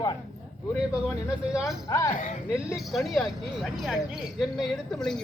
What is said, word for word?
சூரிய பகவான் என்ன செய்தான்? நெல்லி கனியாக்கி என்னை எடுத்து விழுங்கி